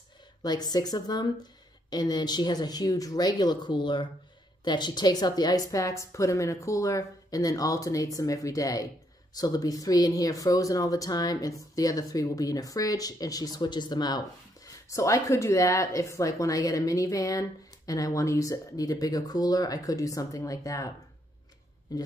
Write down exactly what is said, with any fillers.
like six of them. And then she has a huge regular cooler that she takes out the ice packs, put them in a cooler, and then alternates them every day. So there'll be three in here frozen all the time, and the other three will be in a fridge, and she switches them out. So I could do that if, like, when I get a minivan and I want to use it, need a bigger cooler, I could do something like that.